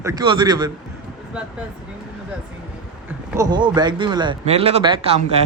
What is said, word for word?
क्यों हंस रही है फिर? इस बात पे हंस रही हूं, मुझे हंसी नहीं। ओहो बैग भी मिला है मेरे लिए, तो बैग काम का है।